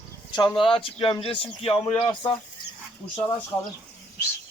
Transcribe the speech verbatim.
Çanları açıp gelmeyeceğiz çünkü yağmur yağarsa kuşlar aç kalır.